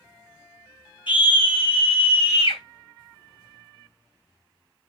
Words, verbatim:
(no speech)